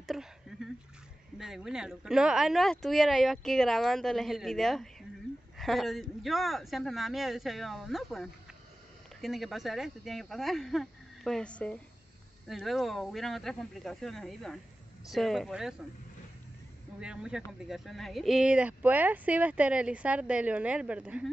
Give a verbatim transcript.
Uh-huh. De una, lo creo. No, no estuviera yo aquí grabándoles el video. Uh-huh. Pero yo siempre me da miedo, decía yo, no pues, tiene que pasar esto, tiene que pasar. Pues sí. Y luego hubieron otras complicaciones ahí, ¿no? Sí. Pero fue por eso. Hubieron muchas complicaciones ahí. Y después se iba a esterilizar de Leonel, ¿verdad? Uh-huh.